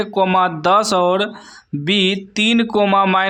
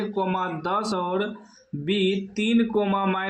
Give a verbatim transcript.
coma दस और B तीन कोमा माइनस